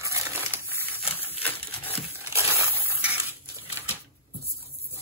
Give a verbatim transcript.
(no speech)